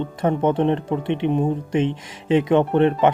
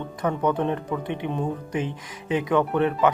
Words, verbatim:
উত্থান পতনের প্রতিটি মুহূর্তেই একে অপরের পাশে